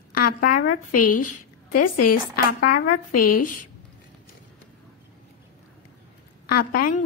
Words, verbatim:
a parrotfish. This is a parrotfish. A penguin.